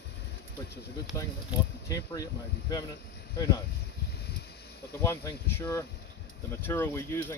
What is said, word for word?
which is a good thing. It might be temporary, it may be permanent, who knows. But the one thing for sure, the material we're using